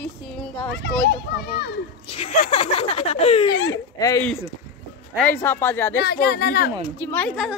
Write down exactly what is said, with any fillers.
Sim, as coisas, por favor. É isso. É isso, rapaziada. Esse não, foi o vídeo, não, mano. Demais.